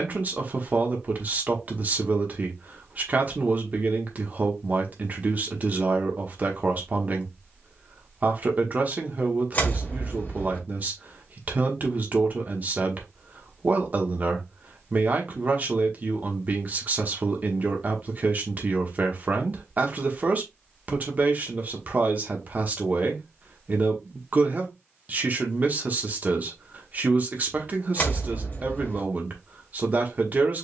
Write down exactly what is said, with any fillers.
The entrance of her father put a stop to the civility, which Catherine was beginning to hope might introduce a desire of their corresponding. After addressing her with his usual politeness, he turned to his daughter and said, "Well, Elinor, may I congratulate you on being successful in your application to your fair friend?" After the first perturbation of surprise had passed away, you know, good heaven, she should miss her sisters. She was expecting her sisters every moment, so that her dearest